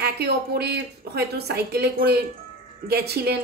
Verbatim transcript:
একে অপরে হয়তো সাইকেলে করে গেছিলেন,